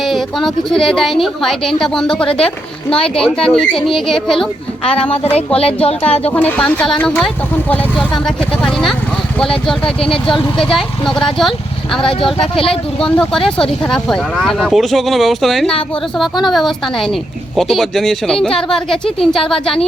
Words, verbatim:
কোনো কিছু রে দেয়নি, হয় ড্রেনটা বন্ধ করে দেখ, নয় ড্রেনটা নিচে নিয়ে গিয়ে ফেলুক। আর আমাদের এই কলের জলটা যখন এই পাম্প চালানো হয় তখন কলের জলটা আমরা খেতে পারি না, কলের জলটা ড্রেনের জল ঢুকে যায়, নোংরা জল, আমরা জলটা খেলে দুর্গন্ধ করে, শরীর খারাপ হয়। পৌরসভা কোনো ব্যবস্থা নেয়নি? না, পৌরসভা কোনো ব্যবস্থা নেয়নি। কতবার জানিয়েছেন? তিন চারবার গেছি, তিন চারবার জানিয়ে